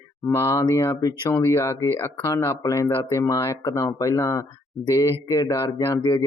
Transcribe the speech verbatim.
ਮਾਂ ਦੀਆਂ ਪਿੱਛੋਂ ਦੀ ਆ ਕੇ ਅੱਖਾਂ ਨੱਪ ਲੈਂਦਾ ਤੇ ਮਾਂ ਇੱਕਦਮ ਪਹਿਲਾਂ ਦੇਖ ਕੇ ਡਰ ਜਾਂਦੀ ਹੈ